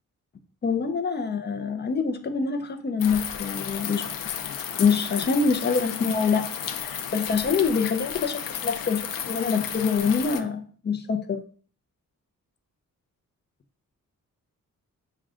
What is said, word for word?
والله إن أنا عندي مشكلة إن أنا باخاف من النقد، يعني مش مش عشان مش قادرة أسمعه لأ، بس عشان بيخلّيني كده أشُك في نفسي وأشُك في اللي أنا باكتبه وإن أنا مش شاطرة.